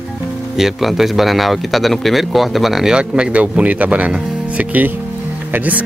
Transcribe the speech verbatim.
E ele plantou esse bananal aqui, tá dando o primeiro corte da banana. E olha como é que deu bonita a banana. Esse aqui é de